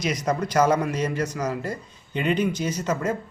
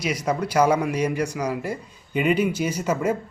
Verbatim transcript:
చేసేటప్పుడు చాలామంది ఏం చేస్తున్నారంటే ఎడిటింగ్ చేసేటప్పుడే